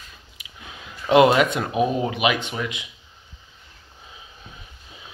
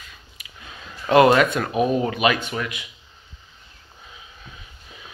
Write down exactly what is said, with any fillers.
Oh, that's an old light switch.